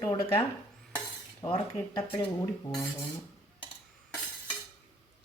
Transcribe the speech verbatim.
ഇട്ട് കൊടുക്കാം. ചോറൊക്കെ ഇട്ടപ്പോഴേ ഓടിപ്പോകാൻ തോന്നുന്നു.